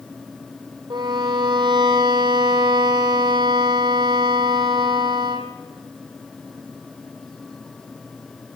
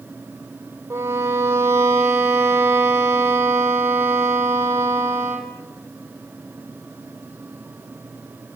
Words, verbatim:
(no speech)